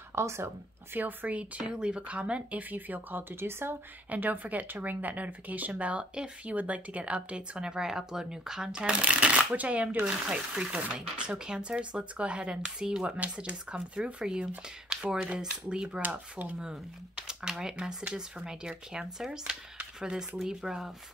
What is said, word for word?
Also, feel free to leave a comment if you feel called to do so, and don't forget to ring that notification bell if you would like to get updates whenever I upload new content, which I am doing quite frequently. So Cancers, let's go ahead and see what messages come through for you for this Libra full moon. All right, messages for my dear Cancers for this Libra full